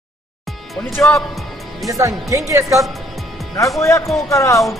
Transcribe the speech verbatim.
こんにちは。皆さん元気ですか？名古屋港からお